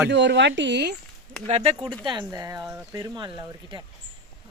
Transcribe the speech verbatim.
இது ஒரு வாட்டி விதை கொடுத்தேன் அந்த பெருமாள் அவர்கிட்ட.